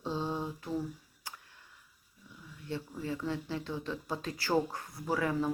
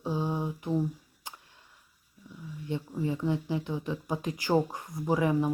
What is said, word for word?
ту, як, як не, не, то, то, патичок в буремному